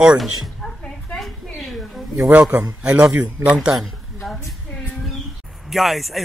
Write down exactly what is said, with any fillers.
orange. Okay, thank you. You're welcome. I love you. Long time. Love you too. Guys, I